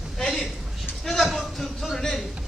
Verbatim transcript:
Elif. Ne de korktun torun Elif.